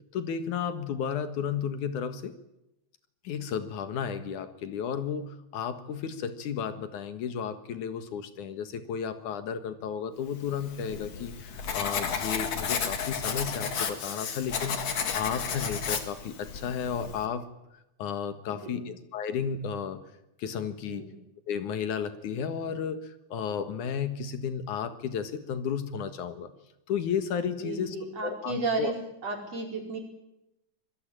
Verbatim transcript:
तो देखना आप दोबारा तुरंत उनके तरफ से एक सद्भावना आएगी आपके लिए और वो आपको फिर सच्ची बात बताएँगे जो आपके लिए वो सोचते हैं। जैसे कोई आपका आदर करता होगा तो वो तुरंत कहेगा कि अ, ये मुझे काफ़ी समय से आपको बताना था लेकिन आपका नेचर काफ़ी अच्छा है और आप अ, काफ़ी इंस्पायरिंग अ, किस्म की मुझे महिला लगती है और अ, मैं किसी दिन आपके जैसे तंदुरुस्त होना चाहूँगा। तो ये सारी जी, चीज़ें जी, सुनकर आपकी आपको जारी आपकी जितनी